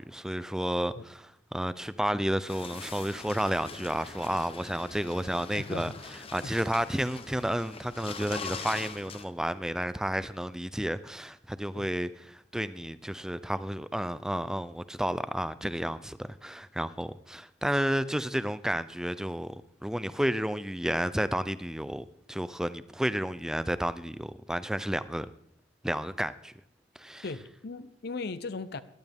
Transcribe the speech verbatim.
所以说，呃，去巴黎的时候能稍微说上两句啊，说啊，我想要这个，我想要那个啊。其实他听听的，嗯，他可能觉得你的发音没有那么完美，但是他还是能理解，他就会对你就是他会说，嗯嗯嗯，我知道了啊，这个样子的。然后，但是就是这种感觉就，如果你会这种语言在当地旅游，就和你不会这种语言在当地旅游完全是两个两个感觉。对，因因为这种感